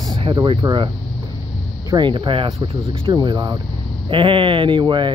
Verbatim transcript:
Had to wait for a train to pass, which was extremely loud. Anyway.